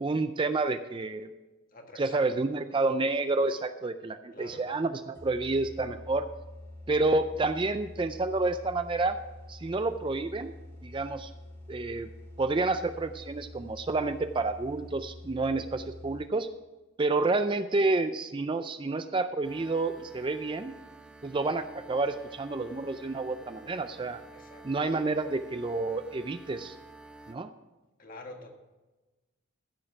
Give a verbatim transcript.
un tema de que, ya sabes, de Atracción. un mercado negro, exacto, de que la gente dice, Claro. ah, no, pues está prohibido, está mejor. Pero también pensándolo de esta manera, si no lo prohíben, digamos, eh, podrían hacer prohibiciones como solamente para adultos, no en espacios públicos, pero realmente si no, si no está prohibido y se ve bien, pues lo van a acabar escuchando los morros de una u otra manera. O sea, no hay Exacto. manera de que lo evites, ¿no? Claro,